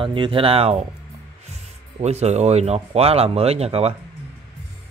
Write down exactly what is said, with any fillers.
như thế nào. Ôi trời ơi, nó quá là mới nha các bác.